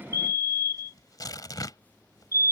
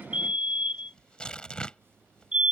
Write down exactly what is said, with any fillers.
(no speech)